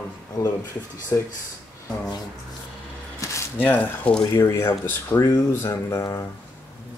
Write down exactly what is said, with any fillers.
eleven fifty-six. Um, yeah, over here you have the screws and uh,